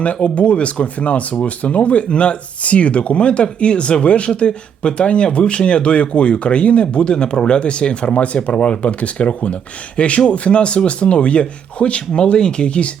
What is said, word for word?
не обов'язком фінансової установи на цих документах і завершити питання вивчення, до якої країни буде направлятися інформація про ваш банківський рахунок. Якщо у фінансовій установі є хоч маленький якийсь